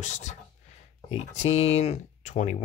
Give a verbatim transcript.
eighteen, twenty-one.